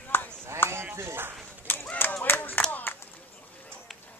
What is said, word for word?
Same thing.